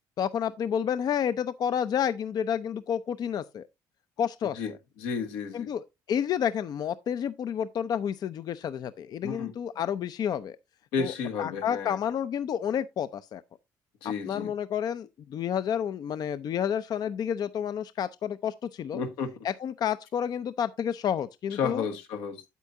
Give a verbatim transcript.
তখন আপনি বলবেন, "হ্যাঁ, এটা তো করা যায় কিন্তু এটা কিন্তু ক কঠিন আছে, কষ্ট জি, আছে।" জি, জি, জি। কিন্তু এই যে দেখেন মতের যে পরিবর্তনটা হইছে যুগের সাথে, সাথে এটা হুম, কিন্তু আরো বেশি হবে। তো বেশি হবে। টাকা হ্যাঁ। কামানোর কিন্তু অনেক পথ আছে এখন। জি, আপনার জি। মনে করেন দুই হাজার উন মানে দুই হাজার সনের দিকে যত মানুষ কাজ করে কষ্ট ছিল, এখন কাজ করা কিন্তু তার থেকে সহজ। কিন্তু সহজ, সহজ।